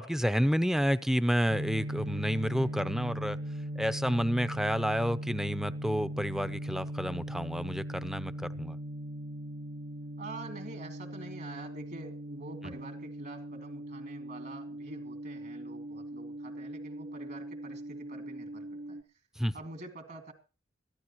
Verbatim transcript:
आपके ज़हन में नहीं आया कि मैं एक अम, नहीं मेरे को करना और ऐसा मन में ख़्याल आया हो कि नहीं मैं तो परिवार के खिलाफ कदम उठाऊँगा, मुझे करना है मैं करूँगा? अ, नहीं ऐसा तो नहीं आया। देखिए, वो हुँ, परिवार के खिलाफ कदम उठाने वाला भी होते हैं लोग, बहुत लोग उठाते हैं, लेकिन वो परिवार की परिस्थिति पर भी निर्भर करता है। हुँ, अब मुझे पता था